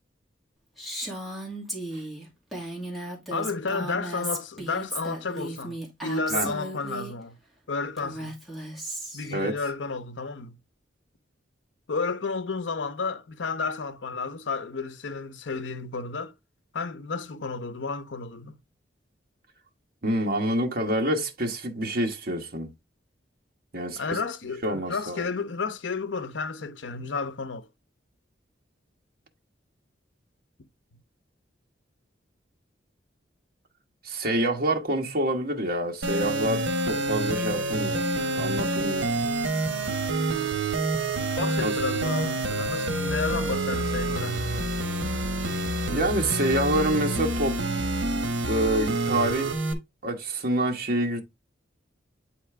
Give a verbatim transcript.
Sean D banging out Abi those bir tane ders anlat bomb-ass ders beats that anlatacak leave olsan me illa bir anlatman lazım absolutely ama. Öğretmensin. breathless. Bir gün yeni Evet. öğretmen oldun, tamam mı? Bu öğretmen olduğun zaman da bir tane ders anlatman lazım. Sa- Böyle senin sevdiğin bir konuda. Hangi, nasıl bir konu olurdu? Bu hangi konu olurdu? Hmm, anladığım kadarıyla spesifik bir şey istiyorsun. Yani Yani spesifik bir rastgele, şey olması lazım. rastgele bir, rastgele bir konu. Kendi seçeceğin güzel bir konu ol. Seyyahlar konusu olabilir ya. Seyyahlar çok fazla şey yapılmıyor. Anlatılmıyor. Bahset Nasıl? biraz daha. Mesela nasıl, nelerden bahsedersin seninle? Yani seyyahların mesela top e, tarih açısından şeyi